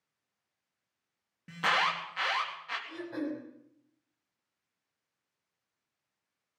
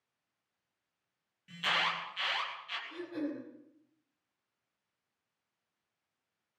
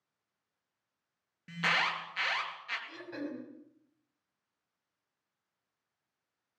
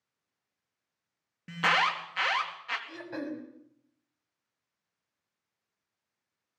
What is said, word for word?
(no speech)